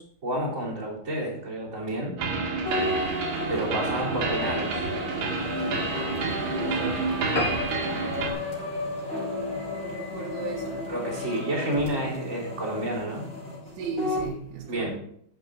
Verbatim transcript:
jugamos contra ustedes, creo también, pero pasamos por penales. Recuerdo eso. Creo que sí. Jerry Mina es, es colombiano, ¿no? Sí, sí. Es bien.